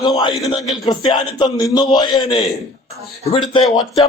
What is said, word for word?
ഭാഗമായിരുന്നെങ്കിൽ ക്രിസ്ത്യാനിത്വം നിന്നുപോയേനെ. ഇവിടുത്തെ ഒറ്റ